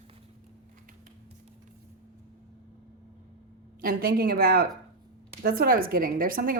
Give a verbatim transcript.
And thinking about, that's what I was getting. There's something